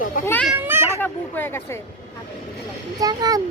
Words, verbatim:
জায়গা বুক হয়ে গেছে।